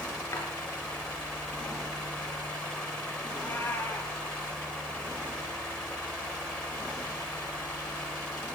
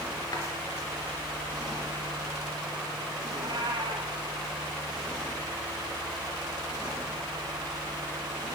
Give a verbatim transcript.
(no speech)